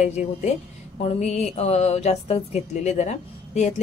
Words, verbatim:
पाहिजे होते म्हणून मी जास्तच घेतलेले जरा. यातले